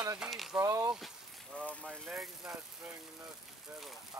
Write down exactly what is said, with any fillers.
One of these, bro. Oh, my leg's not strong enough to pedal.